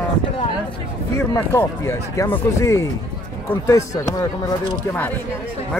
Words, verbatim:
Firma coppia, si chiama così? Contessa, come, come la devo chiamare? Marina.